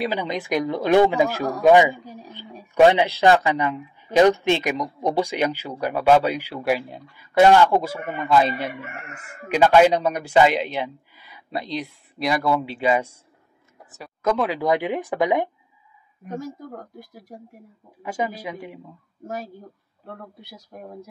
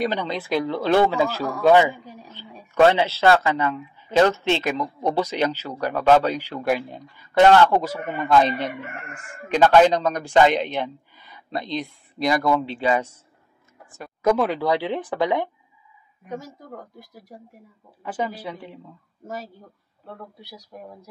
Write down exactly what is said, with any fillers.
Hindi man ang mais kay low man ang sugar. Kuha na siya kanang healthy kay ubos yung sugar, mababa yung sugar niyan. Kaya nga ako gusto ko kumakain yan. Mais. Kinakain ng mga Bisaya yan. Mais, ginagawang bigas. So, kamo na duha dire sa balay? Kami turo, to estudyante na ako. Asa ang estudyante mo? May, lulog to siya sa payawan.